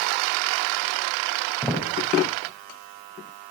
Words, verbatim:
(no speech)